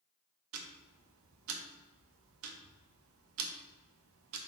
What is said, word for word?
(no speech)